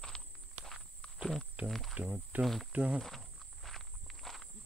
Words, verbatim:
Dun, dun, dun, dun, dun.